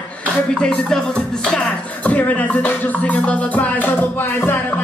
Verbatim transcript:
Every day's the devil's in disguise, peering as an angel singing lullabies. Otherwise, I don't